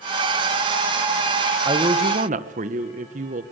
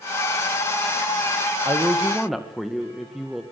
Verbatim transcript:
I will do one up for you if you will